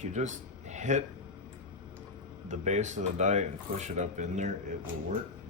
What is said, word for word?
You just hit the base of the die and push it up in there, it will work.